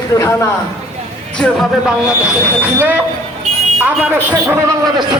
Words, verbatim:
থানা যেভাবে বাংলাদেশে ছিল আবারও সেভাবে বাংলাদেশ